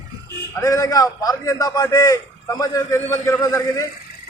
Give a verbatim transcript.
అదేవిధంగా భారతీయ జనతా పార్టీ సంబంధించిన ఎనిమిది మంది గెలవడం జరిగింది.